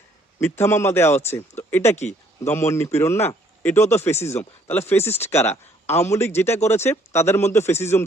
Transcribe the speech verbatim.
মিথ্যা মামলা দেওয়া হচ্ছে। তো এটা কি দমন নিপীড়ন না? এটাও তো ফেসিজম। তাহলে ফেসিস্ট কারা? আওয়ামী লীগ যেটা করেছে তাদের মধ্যে ফেসিজম